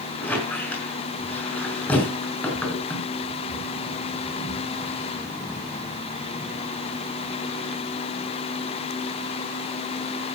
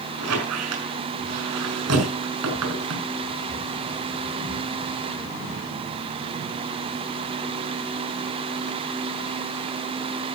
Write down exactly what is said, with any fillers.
(no speech)